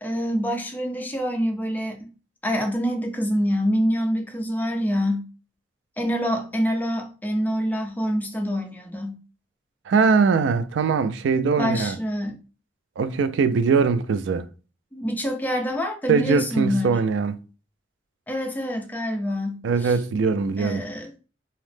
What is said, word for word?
Ee, başrolünde şey oynuyor böyle. Ay adı neydi kızın ya? Minyon bir kız var ya. Enola, Enola, Enola Holmes'ta da oynuyordu. Ha tamam, şeyde oynayan. Başrol. Okey okey, biliyorum kızı. Birçok yerde var da Stranger biliyorsun Things'te onları. oynayan. Evet evet galiba. Evet evet, biliyorum biliyorum. Ee,